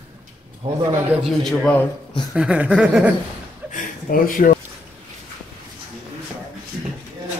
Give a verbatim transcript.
Hold on, I get YouTube out. Oh, sure.